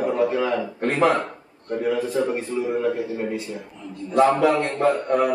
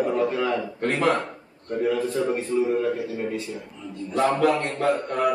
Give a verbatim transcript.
Perwakilan kelima keadilan sosial bagi seluruh rakyat Indonesia. Lambang yang uh,